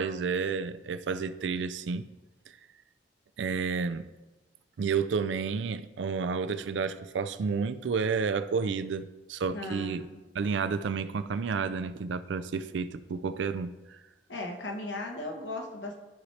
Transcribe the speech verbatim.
Mas é, é fazer trilha assim. E eu também, a outra atividade que eu faço muito é a corrida, só Ah, que alinhada também com a caminhada, né? Que dá para ser feita por qualquer um. é, caminhada eu gosto bastante.